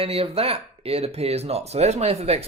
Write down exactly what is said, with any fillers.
any of that? It appears not. So there's my f of x